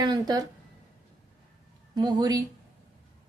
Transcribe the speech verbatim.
त्यानंतर मोहरी,